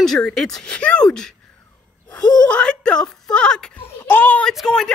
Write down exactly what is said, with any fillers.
Injured. It's huge. What the fuck? Oh, it's going down.